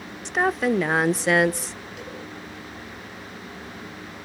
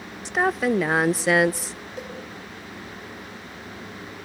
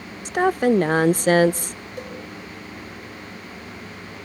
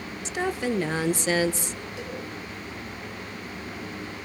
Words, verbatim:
Stuff and nonsense.